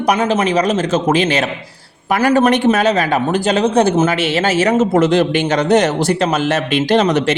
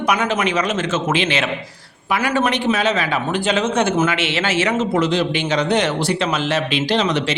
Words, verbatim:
பன்னெண்டு மணி வரலும் இருக்கக்கூடிய நேரம். பன்னெண்டு மணிக்கு மேலே வேண்டாம், முடிஞ்ச அளவுக்கு அதுக்கு முன்னாடியே. ஏன்னா இறங்கு பொழுது அப்படிங்கிறது உசித்தம் அல்ல அப்படின்ட்டு நமது பெரிய